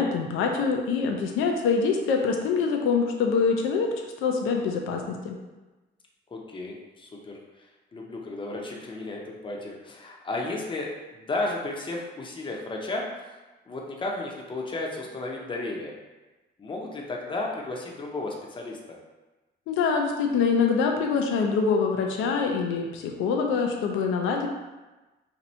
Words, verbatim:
эмпатию и объясняют свои действия простым языком, чтобы человек чувствовал себя в безопасности. Окей, супер. Люблю, когда врачи применяют эмпатию. А если даже при всех усилиях врача, вот никак у них не получается установить доверие, могут ли тогда пригласить другого специалиста? Да, действительно, иногда приглашают другого врача или психолога, чтобы наладить